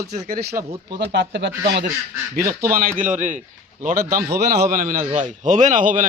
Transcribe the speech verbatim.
বলছে কেরিশলা ভূত প্রধান পাততে পাততে তো আমাদের বিরক্ত বানাই দিল রে। লটের দাম হবে না হবে না মিনাজ ভাই, হবে না হবে না।